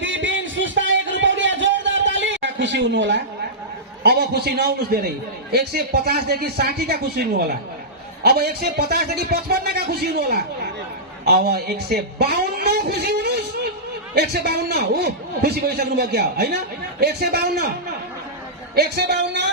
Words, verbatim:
बिन सुस्ता एक रुपैयाँ जोरदार ताली खुसी हुनु होला। अब खुसी नहुनुस् धेरै एक सय पचास देखि साठी का खुसी हुनु होला। अब एक सय पचास देखि पचपन्न का खुसी हुनु होला। अब एक सय बावन्न खुसी हुनुस्। एक सय बावन्न हो खुसी भइसक्नु भयो क्या हैन? एक सय बावन्न एक सय बावन्न